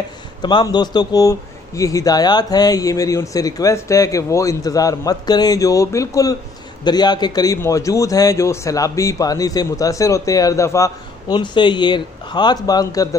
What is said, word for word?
तमाम दोस्तों को ये हिदायत है, ये मेरी उनसे रिक्वेस्ट है कि वो इंतज़ार मत करें जो बिल्कुल दरिया के करीब मौजूद हैं, जो सैलाबी पानी से मुतासर होते हैं हर दफ़ा, उनसे ये हाथ बांध कर